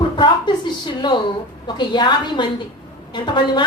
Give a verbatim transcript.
ప్రాప్తి శిష్యుల్లో ఒక యాభై మంది ఎంతమంది